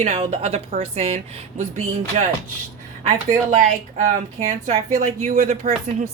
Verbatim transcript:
you know, the other person was being judged. I feel like, um, Cancer, I feel like you were the person who